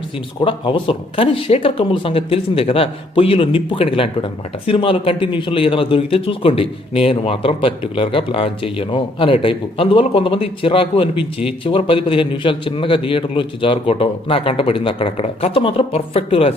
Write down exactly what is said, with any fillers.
Scenes కూడా అవసరం. కానీ శేఖర్ కమ్ముల సంగతి తెలిసిందే కదా, పొయ్యిలో నిప్పు కణిక లాంటివాడు అనమాట. సినిమాలో కంటిన్యూషన్ లో ఏదైనా దొరికితే చూసుకోండి, నేను మాత్రం పర్టికులర్ గా ప్లాన్ చెయ్యను అనే టైపు. అందువల్ల కొంతమంది చిరాకు అనిపించి చివరి పది పదిహేను నిమిషాలు చిన్నగా థియేటర్ లో వచ్చి జారుకోవటం నా కంటపడింది అక్కడక్కడ. కథ మాత్రం పర్ఫెక్ట్ రాసి